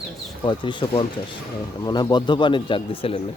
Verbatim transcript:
পঁয়ত্রিশশো পঞ্চাশ মনে হয় বদ্ধ পানির জাগ দিছিলেন না